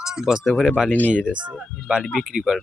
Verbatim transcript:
বস্তা ভরে বালি নিয়ে যেতেছে, বালি বিক্রি করবে।